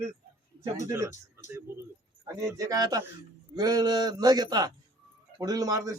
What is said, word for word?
शब्द दिले आणि जे काय आता वेळ न घेता पुढील मार्गदर्शन